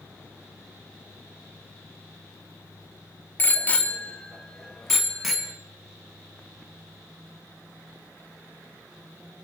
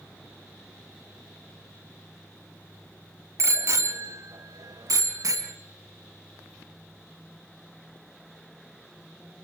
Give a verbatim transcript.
(no speech)